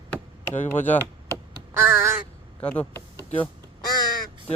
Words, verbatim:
여기 보자. 가도 뛰어.